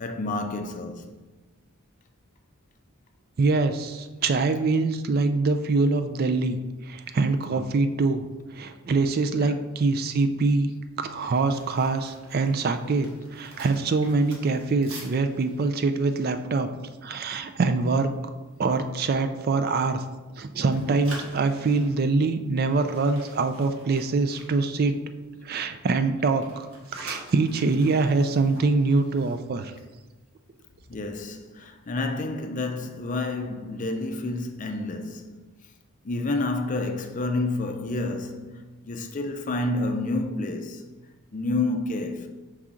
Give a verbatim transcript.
at markets also. Yes, chai feels like the fuel of Delhi, and coffee too. Places like Ki- C P, Haus Khas, and Saket have so many cafes where people sit with laptops and work or chat for hours. Sometimes I feel Delhi never runs out of places to sit and talk. Each area has something new to offer. Yes, and I think that's why Delhi feels endless. Even after exploring for years, you still find a new place, new cave,